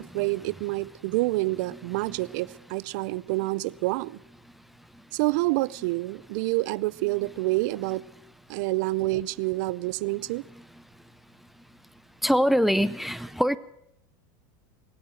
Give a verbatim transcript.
afraid it might ruin the magic if I try and pronounce it wrong. So, how about you? Do you ever feel that way about a language you love listening to? Totally. Port-